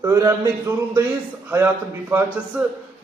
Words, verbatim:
Öğrenmek zorundayız. Hayatın bir parçası.